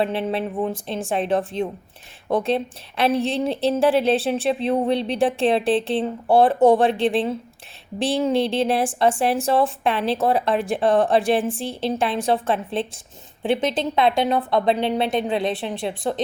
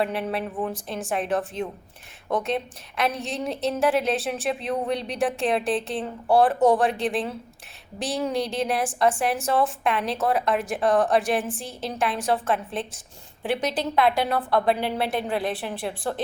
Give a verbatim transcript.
abandonment wounds inside of you. Okay, and in, in the relationship you will be the caretaking or overgiving, being neediness, a sense of panic or urg- uh, urgency in times of conflicts, repeating pattern of abandonment in relationships. So